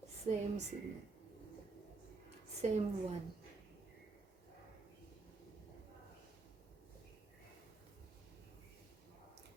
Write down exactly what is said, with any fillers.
same signal, same one.